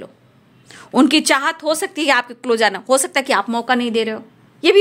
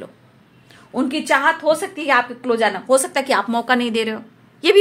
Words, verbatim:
उनकी चाहत हो सकती है आपके क्लोज आना, हो सकता है कि आप मौका नहीं दे रहे हो।